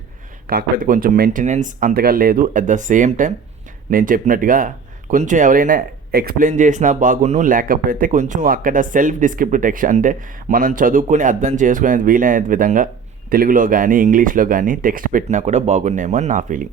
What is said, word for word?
కాకపోతే కొంచెం మెయింటెనెన్స్ అంతగా లేదు. అట్ ద సేమ్ టైం నేను చెప్పినట్టుగా కొంచెం ఎవరైనా ఎక్స్ప్లెయిన్ చేసినా బాగున్ను, లేకపోతే కొంచెం అక్కడ సెల్ఫ్ డిస్క్రిప్టివ్ టెక్స్ట్ అంటే మనం చదువుకొని అర్థం చేసుకునే వీలైన విధంగా తెలుగులో కానీ ఇంగ్లీష్లో కానీ టెక్స్ట్ పెట్టినా కూడా బాగున్నేమో అని నా ఫీలింగ్.